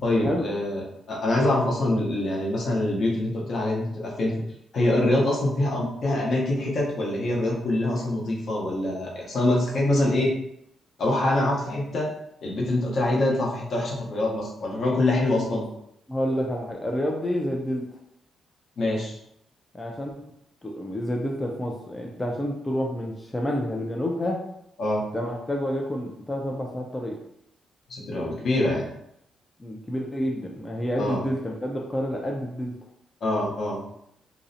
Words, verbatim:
طيب تمام؟ آآ أ أنا عايز أعرف أصلًا ال يعني مثلًا البيوت اللي أنت قُلت لي عليها دي بتبقى فين ف هي الرياض أصلًا فيها أم فيها أماكن حِتَت والّا هي الرياض كلّها أصلًا نضيفة والّا أصل أنا بس حكاية مثلًا إيه، أروح أنا أقعد في حتّة البيت اللي أنت قُلت لي عليه ده يطلع في حتّة وحشة في الرياض مثلًا والّا الرياض كلّها حلوة أصلًا؟ هاقول لك على حاجة، الرياض دي زي الدلتا. ماشي. يعني عشان ت زي الدلتا في مصر، يعني أنت عشان تروح من شمالها لجنوبها، آه. أنت محتاج وليكن تلات، أربع ساعات طريق. يا ساتر يا رب! كبيرة يعني. إمم، كبيرة جدًا، ما هي قد آه. الدلتا مش قد القاهرة لأ، قد الدلتا. آه، آه.